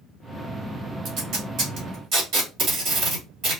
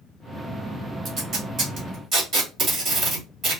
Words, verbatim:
(no speech)